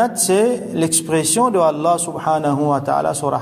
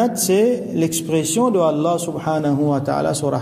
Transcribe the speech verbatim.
C'est l'expression de Allah subhanahu wa ta'ala sur